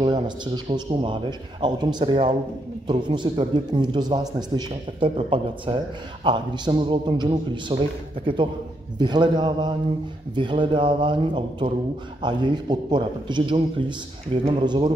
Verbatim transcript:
a na středoškolskou mládež a o tom seriálu, troufnu si tvrdit, nikdo z vás neslyšel, tak to je propagace. A když jsem mluvil o tom Johnu Cleeseovi, tak je to vyhledávání, vyhledávání autorů a jejich podpora, protože John Cleese v jednom rozhovoru